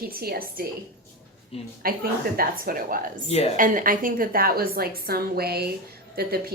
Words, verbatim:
P T S D. Mm. I think that that's what it was. Yeah. And I think that that was like some way that the